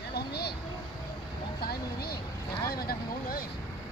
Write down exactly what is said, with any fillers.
ลงนี้ลงซ้ายมือนี่เดี๋ยวให้มันจะทางนู้นเลย